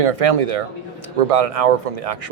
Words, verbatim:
Our family there. We're about an hour from the actual